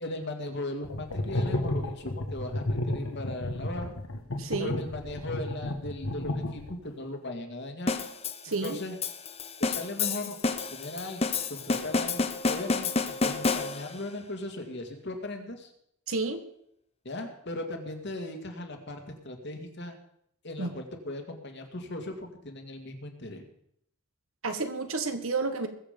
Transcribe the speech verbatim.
en el manejo de los materiales o los insumos que vas a requerir para lavar, sí. Pero en el manejo de, la, de, de los equipos que no los vayan a dañar. Sí. Entonces, te sale mejor tener a alguien, contratar a alguien, acompañarlo en el proceso y así tú aprendas. Sí. ¿Ya? Pero también te dedicas a la parte estratégica en la cual te puede acompañar tus socios porque tienen el mismo interés. Hace mucho sentido lo que me